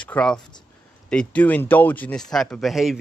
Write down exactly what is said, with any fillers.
craft, they do indulge in this type of behavior.